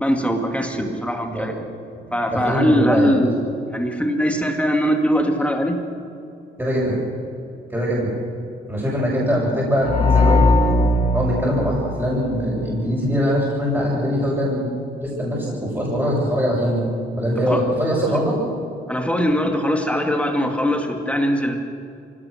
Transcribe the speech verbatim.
بنسى وبكسل بصراحه مش عارف. فهل هل يعني الفيلم ده يستاهل فعلا ان انا اديله وقت اتفرج عليه؟ كده كده كده كده انا شايف انك انت محتاج بقى نقعد نتكلم مع بعض في افلام الانجليزي دي. انا شايف انت عارف الدنيا كده وكده لسه نفسك وفي وقت فراغ تتفرج على افلام ولا انت فاضي اصلا النهارده؟ انا فاضي النهارده خلاص. تعالى كده بعد ما نخلص وبتاع ننزل